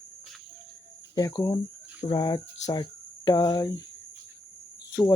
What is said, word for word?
এখন রাত চারটায় চুয়াল্লিশ